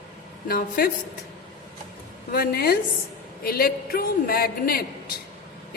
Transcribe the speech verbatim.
Now fifth one is electromagnet.